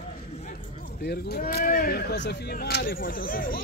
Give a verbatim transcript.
Pergunta, perguntou a Sofia, vale, forte a Sofia.